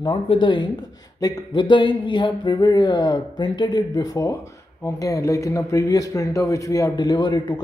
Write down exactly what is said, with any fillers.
not with the ink. Like with the ink we have uh, printed it before, okay, like in a previous printer which we have delivered it to